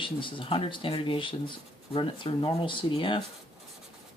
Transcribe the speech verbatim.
This is one hundred standard deviations. Run it through normal C D F.